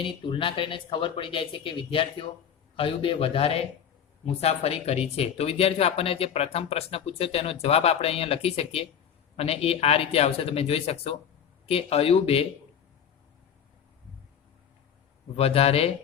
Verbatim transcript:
એની તુલના કરીને જ ખબર પડી જાય છે કે વિદ્યાર્થીઓ અયુબે વધારે મુસાફરી કરી છે. તો વિદ્યાર્થીઓ આપણને જે પ્રથમ પ્રશ્ન પૂછ્યો તેનો જવાબ આપણે અહીંયા લખી શકીએ અને એ આ રીતે આવશે. તમે જોઈ શકશો કે અયુબે વધારે